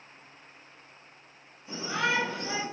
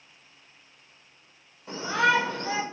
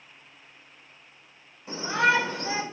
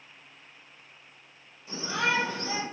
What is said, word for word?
(no speech)